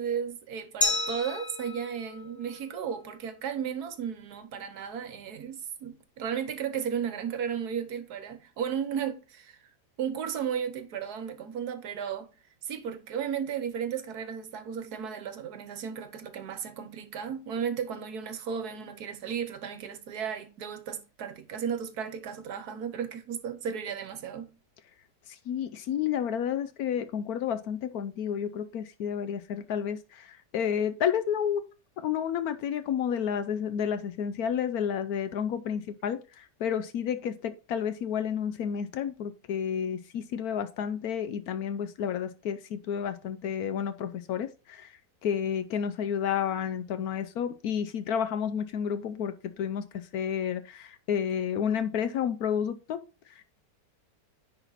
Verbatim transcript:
es eh, para todas allá en México o porque acá al menos no para nada es realmente creo que sería una gran carrera muy útil para o bueno un, gran- un curso muy útil, perdón, me confunda, pero sí, porque obviamente en diferentes carreras está justo el tema de la organización, creo que es lo que más se complica. Obviamente cuando uno es joven, uno quiere salir, pero también quiere estudiar y luego estás practic- haciendo tus prácticas o trabajando, creo que justo serviría demasiado. Sí, sí, la verdad es que concuerdo bastante contigo. Yo creo que sí debería ser tal vez, eh, tal vez no, una- no una materia como de las, de, de las esenciales, de las de tronco principal, pero sí de que esté tal vez igual en un semestre, porque sí sirve bastante y también pues la verdad es que sí tuve bastante buenos profesores que, que nos ayudaban en torno a eso. Y sí trabajamos mucho en grupo porque tuvimos que hacer eh, una empresa, un producto